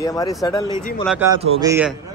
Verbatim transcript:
ये हमारी सडनली जी मुलाकात हो गई है।